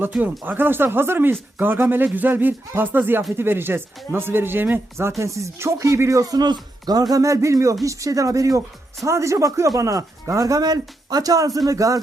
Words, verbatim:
Anlatıyorum. Arkadaşlar hazır mıyız? Gargamel'e güzel bir pasta ziyafeti vereceğiz. Nasıl vereceğimi zaten siz çok iyi biliyorsunuz. Gargamel bilmiyor. Hiçbir şeyden haberi yok. Sadece bakıyor bana. Gargamel aç ağzını. Gargamel.